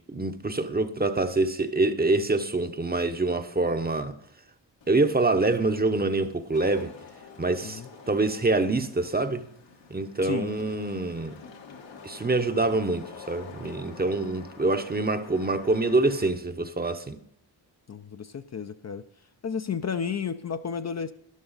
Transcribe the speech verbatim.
por ser um jogo que tratasse esse, esse assunto, mas de uma forma. Eu ia falar leve, mas o jogo não é nem um pouco leve, mas talvez realista, sabe? Então, Sim. isso me ajudava muito, sabe? Então, eu acho que me marcou, marcou a minha adolescência, se fosse falar assim. Não, com toda certeza, cara. Mas assim, pra mim, o que marcou minha adolescência.